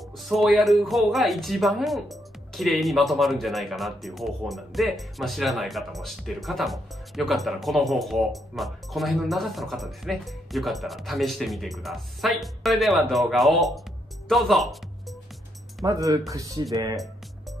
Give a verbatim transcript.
そうやる方が一番綺麗にまとまるんじゃないかなっていう方法なんで、まあ、知らない方も知ってる方もよかったらこの方法、まあ、この辺の長さの方ですね、よかったら試してみてください。それでは動画をどうぞ。まず櫛で